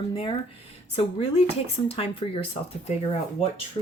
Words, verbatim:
there. So really take some time for yourself to figure out what truly